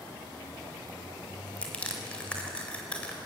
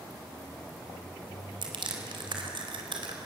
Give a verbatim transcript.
(no speech)